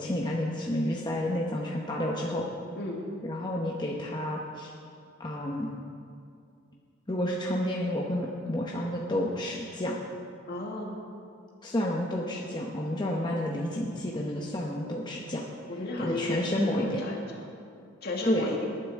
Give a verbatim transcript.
清理干净什么鱼鳃内脏全拔掉之后，嗯然后你给它，嗯，如果是昌边鱼，我会抹抹上那个豆豉酱，哦，蒜蓉豆豉酱。我们这儿有卖那个李锦记的那个蒜蓉豆豉酱，我们这好给它全身像也是有抹一遍。这样子，全身抹一对，遍。